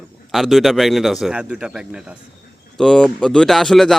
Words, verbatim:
আর দুইটা প্রেগনেন্ট আছে? হ্যাঁ দুইটা প্রেগনেন্ট আছে। তো দুইটা আসলে